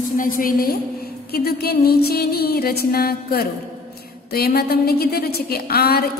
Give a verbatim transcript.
રચના જોઈ લઈએ. કીધું કે નીચેની રચના કરો. તો એમાં તમને કીધેલું છે કે આર